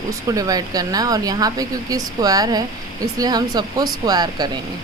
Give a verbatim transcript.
उसको डिवाइड करना है। और यहाँ पे क्योंकि स्क्वायर है इसलिए हम सबको स्क्वायर करेंगे।